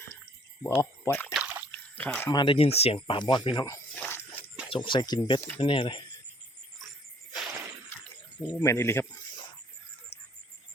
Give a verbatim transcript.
บอกปล่อยขามาได้ยินเสียงป่าบอดพี่น้องจกใส่กินเบ็ดแน่เลยโอ้แมนอีหลีครับ